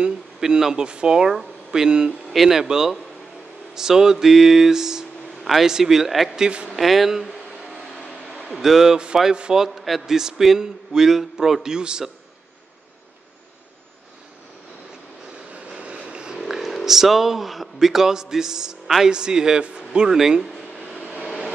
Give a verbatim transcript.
pin number four, pin enable. So this I C will active and the five volt at this pin will produce it. So because this I C have burning,